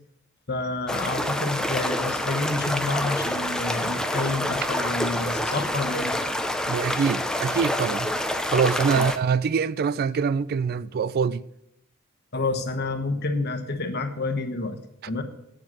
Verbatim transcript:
فأعتقد أكيد أكيد طبعا. خلاص، أنا هتيجي إمتى مثلا كده ممكن تبقى فاضي؟ خلاص، أنا ممكن أتفق معاك وأجي دلوقتي، تمام؟